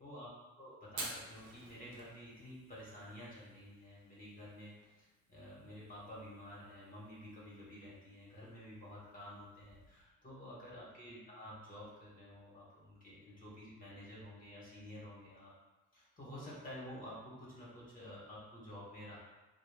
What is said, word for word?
तो आपको बता सकता हूँ कि मेरे घर में इतनी परेशानियाँ चल रही हैं, मेरे घर में अ, मेरे पापा बीमार हैं, मम्मी भी कभी-कभी रहती हैं, घर में भी बहुत काम होते हैं। तो अगर आपके जहाँ आप जॉब कर रहे हो, आप उनके जो भी मैनेजर होंगे या सीनियर होंगे आप, तो हो सकता है वो आपको कुछ न कुछ अ, आपको जॉब में रहा